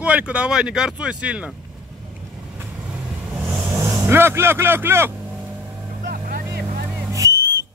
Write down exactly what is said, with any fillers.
Кольку давай, не горцуй сильно. Лег, лег, лег, лег.